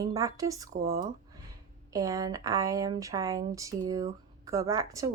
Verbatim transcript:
back to school, and I am trying to go back to